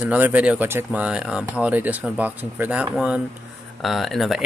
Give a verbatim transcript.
Another video, go check my um, holiday discount boxing for that one. Uh, and if I